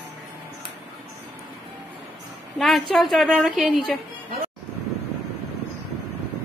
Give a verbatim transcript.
না চল চল এবার আমরা খেয়ে নিই চল।